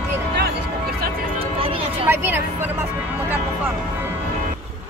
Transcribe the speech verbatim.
Bine. Da, deci conversația asta mai bine, cel mai bine fără mască, măcar pe afară.